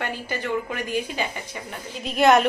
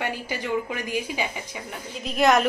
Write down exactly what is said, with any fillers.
পনিরটা জোর করে দিয়েছি, দেখাচ্ছি আপনাদের। এদিকে আলু